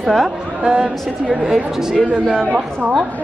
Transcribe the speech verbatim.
We zitten hier nu eventjes in een uh, wachthal.